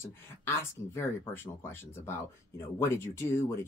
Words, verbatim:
asking very personal questions about, you know, what did you do? What did